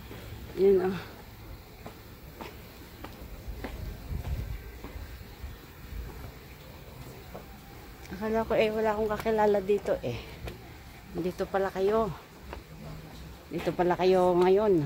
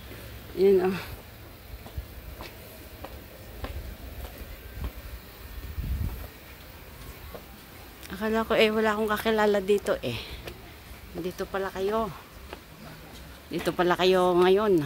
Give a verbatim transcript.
Yan o. Akala ko eh wala akong kakilala dito eh. Dito pala kayo. Dito pala kayo ngayon.